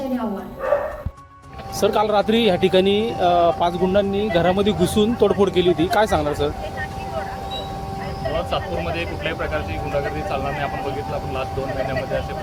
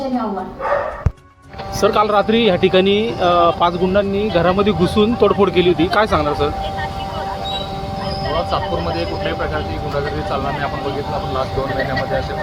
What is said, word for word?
Sir, काल रात्री ह्या ठिकाणी पाच गुंडांनी घरामध्ये घुसून तोडफोड केली होती, काय सांगणार सर? सातपूरमध्ये कुठल्याही प्रकारची गुंडागर्दी चालणार नाही. आपण बघितलं, आपण लास्ट दोन महिन्यामध्ये असे